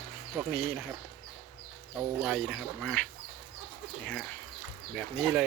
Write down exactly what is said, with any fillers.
พวกนี้นะครับเอาไว้นะครับมานี่ฮะแบบนี้เลย